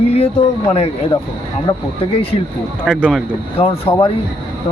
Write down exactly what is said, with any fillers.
মিলিয়ে তো মানে এই দেখো আমরা প্রত্যেকেই শিল্পী, একদম একদম, কারণ সবারই